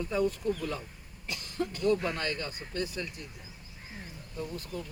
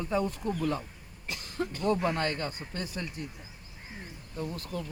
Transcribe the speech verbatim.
उसको बुलाओ, वो बनाएगा, स्पेशल चीज़ है तो उसको